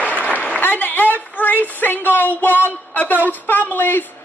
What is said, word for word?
And every single one of those families